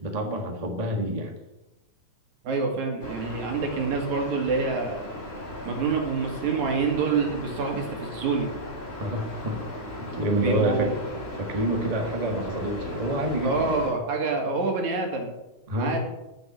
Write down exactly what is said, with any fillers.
بتعبر عن حبها ليه يعني. ايوه فاهم. يعني عندك الناس برضو اللي هي مجنونه بممثلين معينين، دول بصراحه بيستفزوني. بيبقوا فاكرينه كده حاجه ما حصلتش، هو عادي. اه حاجه، هو بني ادم عادي.